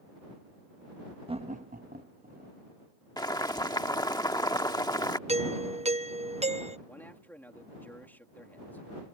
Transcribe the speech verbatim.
One after another, the jurors shook their heads.